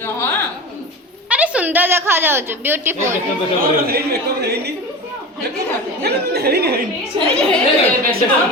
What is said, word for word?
ଆରେ ସୁନ୍ଦର ଦେଖା ଯାଉଛୁ ବ୍ୟୁଟିଫୁଲ